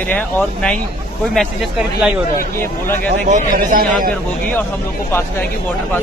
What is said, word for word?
हैं और न ही कोई मैसेजेस का रिप्लाई हो रहा है। ये बोला गया था कि एमबेसी यहाँ पर होगी और हम लोग को पास कराएगी, बॉर्डर पास